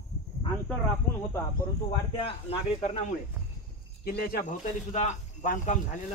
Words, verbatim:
अंतर राखून होता, परंतु वाढत्या नागरीकरणामुळे किल्ल्याच्या भोवताली सुद्धा बांधकाम झालेलं